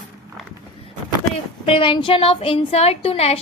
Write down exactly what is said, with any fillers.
Pre- prevention of insult to national